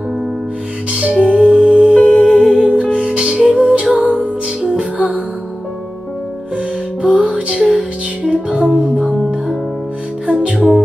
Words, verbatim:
心心中轻放，不知去碰碰的弹出。